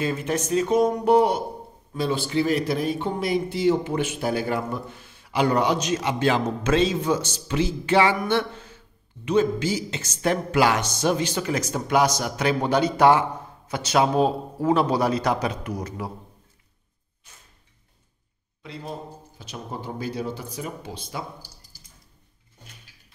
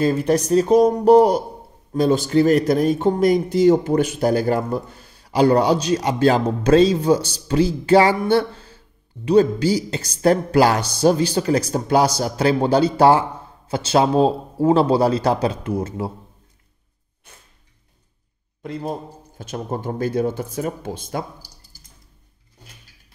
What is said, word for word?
vi testi di combo, me lo scrivete nei commenti oppure su Telegram. Allora, oggi abbiamo Brave Spriggan due B Extend Plus. Visto che l'Extend Plus ha tre modalità, facciamo una modalità per turno. Primo, facciamo contro un bay di rotazione opposta.